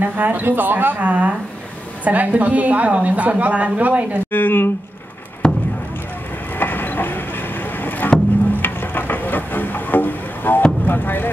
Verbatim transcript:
นะคะทุกสาขาจากในพื้นที่ของส่วนกลางด้วยหนึ่ง